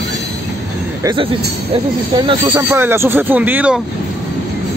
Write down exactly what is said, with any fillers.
Esas, esas cisternas se usan para el azufre fundido.